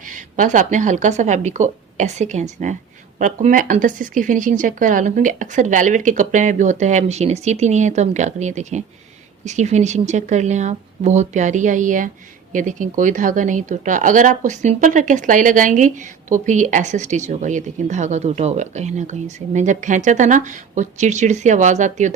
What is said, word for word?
बस आपने हल्का सा फैब्रिक को ऐसे खींचना है। और आपको मैं अंदर से इसकी फिनिशिंग चेक करा लूँ, क्योंकि अक्सर वेलवेट के कपड़े में भी होता है मशीनें सीती नहीं है, तो हम क्या करें, देखें इसकी फिनिशिंग चेक कर लें आप, बहुत प्यारी आई है। ये देखें कोई धागा नहीं टूटा। अगर आपको सिंपल रख के सिलाई लगाएंगी तो फिर ये ऐसे स्टिच होगा। ये देखें धागा टूटा हुआ है कहीं ना कहीं से। मैं जब खींचा था ना वो चिड़चिड़ सी आवाज़ आती है।